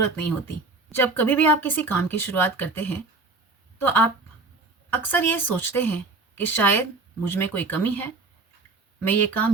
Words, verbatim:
ज़रूरत नहीं होती। जब कभी भी आप किसी काम की शुरुआत करते हैं तो आप अक्सर ये सोचते हैं कि शायद मुझ में कोई कमी है, मैं ये काम